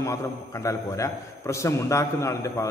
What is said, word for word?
മാത്രം കണ്ടാൽ പോരാ, പ്രശ്നം ഉണ്ടാക്കുന്ന ആളിന്റെ ഭാഗത്ത്